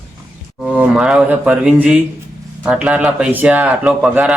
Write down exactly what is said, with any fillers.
મારા છે પરવીનજી, આટલા આટલા પૈસા, આટલો પગાર